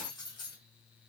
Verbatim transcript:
(no speech)